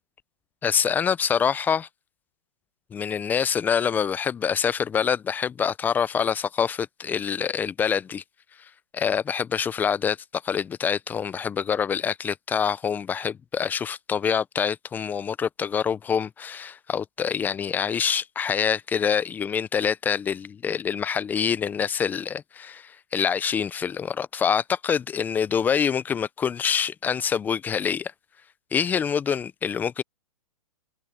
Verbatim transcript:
بس انا بصراحة من الناس اللي انا لما بحب اسافر بلد بحب اتعرف على ثقافة ال- البلد دي. أه بحب اشوف العادات التقاليد بتاعتهم، بحب اجرب الاكل بتاعهم، بحب اشوف الطبيعة بتاعتهم وامر بتجاربهم، او ت- يعني اعيش حياة كده يومين ثلاثة للمحليين، الناس ال- اللي عايشين في الامارات. فاعتقد ان دبي ممكن ما تكونش انسب وجهة ليا. ايه المدن اللي ممكن